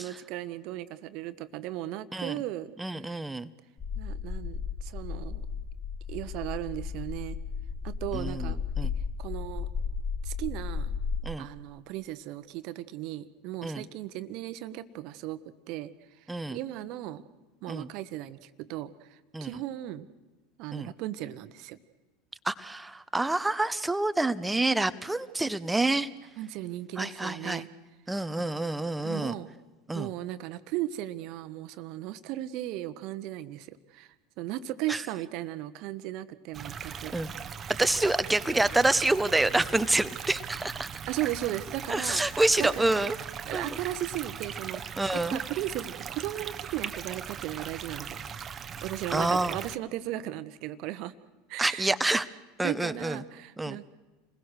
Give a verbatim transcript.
の力にどうにかされるとかでもなうん、く、うん、うん、な、なん、その、良さがあるんですよね。あと、なんか、うん、うえ、ん、この、好きな、うん、あの、プリンセスを聞いたときに、もう最うん、近ジェネレーションギャップがすごくって、うん、今の、まあ、うん、若い世代に聞くと、基うん、本、あの、ラうん。プンツェルなんですよ。あ、ああ、そうだね。ラプンツェルね。ラプンツェル人気はいですはいはい。よね。うんうんうんうんでも、うん。うん。もうなんかラプンツェルにはもうそのノスタルジーを感じないんですよ。その懐かしさみたいなのを感じなくて全く。うん。私は逆に新しい方だよ、ラプンツェルって。あ、そうです、そうです。だから、むしろ、なんか、うん。新しすぎて、その、うん。やっぱプリンセスって子供の時に憧れたっていうのが大事なんですよ。私の中で。あ私の哲学なんですけど、これは。あ。あ、いや。うんだから、うんうん。うなん